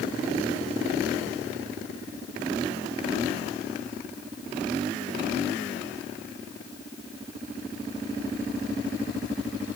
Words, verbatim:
(no speech)